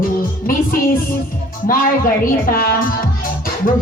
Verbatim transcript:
Missus Margarita